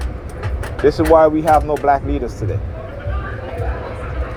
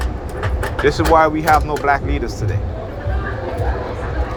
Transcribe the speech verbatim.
This is why we have no black leaders today.